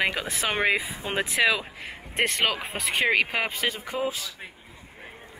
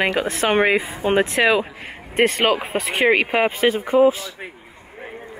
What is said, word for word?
Then got the sunroof on the tilt, disc lock for security purposes of course.